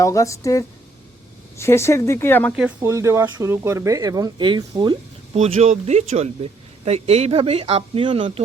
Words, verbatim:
অগাস্টের শেষের দিকে আমাকে ফুল দেওয়া শুরু করবে এবং এই ফুল পুজো অবধি চলবে। তাই এইভাবেই আপনিও নতুন